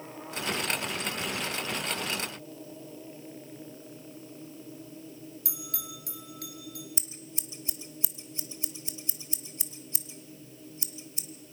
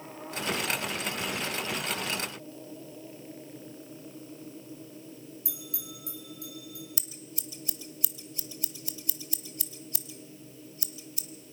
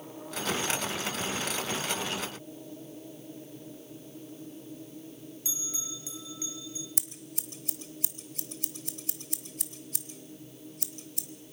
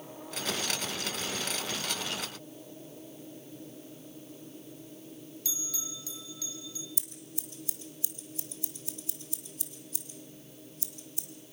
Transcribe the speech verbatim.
(no speech)